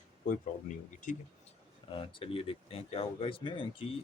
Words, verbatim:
कोई प्रॉब्लम नहीं होगी, ठीक है। चलिए देखते हैं क्या होगा इसमें कि